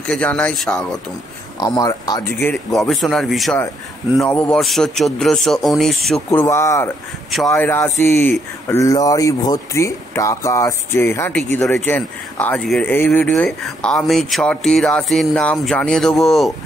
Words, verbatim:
কে জানাই স্বাগতম। আমার আজকের গবেষণার বিষয় নববর্ষ চোদ্দশো উনিশ শুক্রবার ছয় রাশি লরি ভর্তি টাকা আসছে। হ্যাঁ, ঠিকই ধরেছেন। আজকের এই ভিডিওয়ে আমি ছটি রাশির নাম জানিয়ে দেবো।